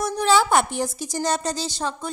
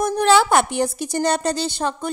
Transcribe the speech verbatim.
বন্ধুরা, পাপিয়াস কিচেনে আপনাদের সকল